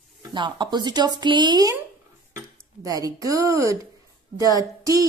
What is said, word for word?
Now opposite of clean. Very good. Dirty.